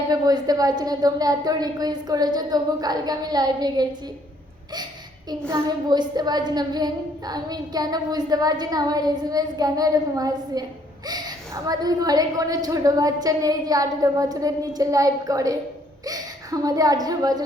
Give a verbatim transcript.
লাইভে বসতে পারছি না, তোমরা এত রিকোয়েস্ট করেছো, তবু কালকে আমি লাইভে গেছি, কিন্তু আমি বুঝতে পারছি না ফ্রেন্ড, আমি কেন বুঝতে পারছি না আমার এসএমএস কেন এরকম আসছে। আমাদের ঘরে কোনো ছোটো বাচ্চা নেই যে আঠেরো বছরের নিচে লাইভ করে, আমাদের আঠেরো বছর